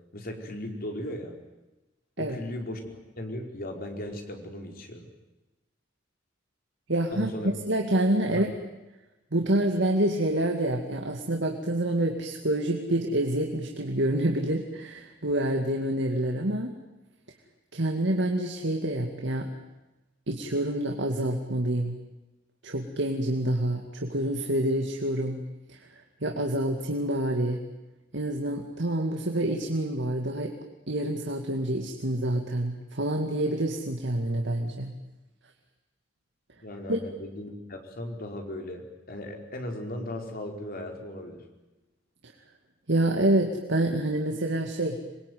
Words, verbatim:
Mesela küllük doluyor ya. O Evet. küllüğü boşaltırken diyor ki ya ben gerçekten bunu mu içiyorum? Ya Ama ha, sonra mesela kendine evet bu tarz bence şeyler de yap. Yani aslında baktığın zaman böyle psikolojik bir eziyetmiş gibi görünebilir bu verdiğim öneriler ama kendine bence şey de yap ya, içiyorum da azaltmalıyım. Çok gencim daha. Çok uzun süredir içiyorum. Ya azaltayım bari. En azından tamam bu sefer içmeyeyim bari. Daha yarım saat önce içtim zaten falan diyebilirsin kendine bence. yani aynen dediğini yapsam daha böyle yani en azından daha sağlıklı bir hayatım olabilir. Ya evet ben hani mesela şey